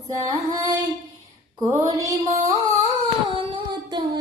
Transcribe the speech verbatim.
চাই করি মন